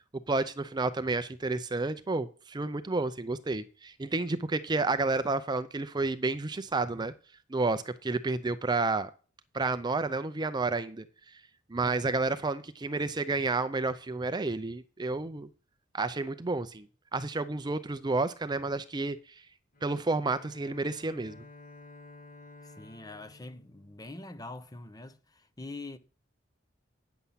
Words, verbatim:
O plot no final também achei interessante. Pô, filme muito bom, assim, gostei. Entendi porque que a galera tava falando que ele foi bem injustiçado, né? No Oscar, porque ele perdeu pra, pra Anora, né? Eu não vi a Anora ainda. Mas a galera falando que quem merecia ganhar o melhor filme era ele. Eu achei muito bom, assim. Assisti alguns outros do Oscar, né? Mas acho que pelo formato, assim, ele merecia mesmo. Sim, eu achei bem legal o filme mesmo. E